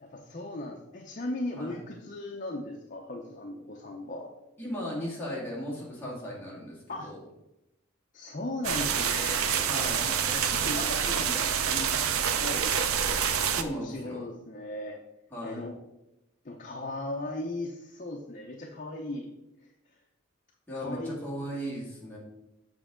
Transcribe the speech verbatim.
やっぱそうなんです。え、ちなみにおいくつなんですか、ハルトさんのお子さんは。今にさいでもうすぐさんさいになるんですけあ、ど、そうなんですね。はい。結構まだ今もにそうなんですよ。そうですね。え、ではい。も、でも、かわいそうですね。めっちゃかわいい。いや、めっちゃ可愛いですね。